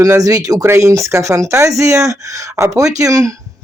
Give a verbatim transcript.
Назвіть українська фантазія, а потім